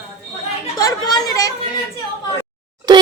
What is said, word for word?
তোর বল রে।